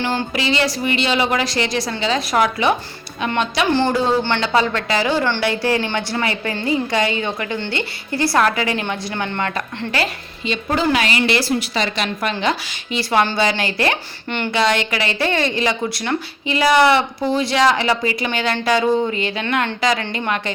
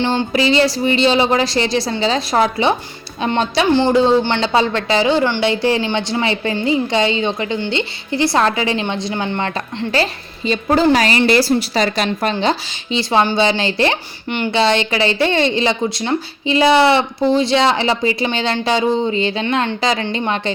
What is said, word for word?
నేను ప్రీవియస్ వీడియోలో కూడా షేర్ చేశాను కదా షార్ట్లో, మొత్తం మూడు మండపాలు పెట్టారు. రెండు అయితే నిమజ్జనం అయిపోయింది, ఇంకా ఇది ఒకటి ఉంది. ఇది సాటర్డే నిమజ్జనం అనమాట. అంటే ఎప్పుడు నైన్ డేస్ ఉంచుతారు కన్ఫామ్గా ఈ స్వామివారిని అయితే. ఇంకా ఇక్కడైతే ఇలా కూర్చున్నాం. ఇలా పూజ ఇలా పీటల మీద అంటారు, ఏదన్నా అంటారండి, మాకైతే